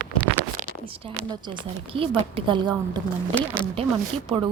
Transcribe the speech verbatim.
ఈ స్టాండ్ వచ్చేసరికి వర్టికల్గా ఉంటుందండి, అంటే మనకి పొడవు